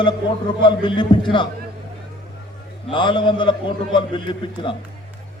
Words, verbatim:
కోట్ల రూపాయలు బిల్లు ఇప్పించిన నాలుగు వందల కోట్ల రూపాయలు బిల్లు ఇప్పించిన